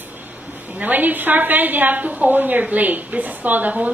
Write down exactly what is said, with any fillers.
And now when you've sharpened, you have to hone your blade. This is called the hone